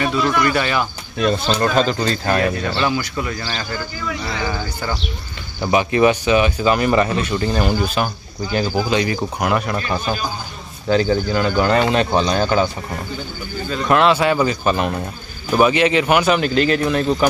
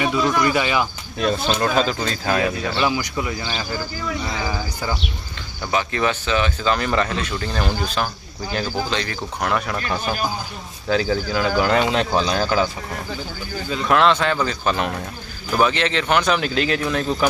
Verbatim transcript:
दूर टुरी दा आया ये समलोठा तो टुरी था अभी बड़ा मुश्किल हो जाना है फिर इस तरह। तो बाकी बस इख्तितामी मराहल शूटिंग ने हूँ जुसा कोई क्या भूख लाई भी कोई खाना शाना खासा तैयारी करी जिन्होंने गाना है उन्हें खवाला है कड़ासा खाना खाना सा है बल्कि खवाला होना है। तो बाकी है कि इरफान साहब निकली गए जी उन्हें कोई कम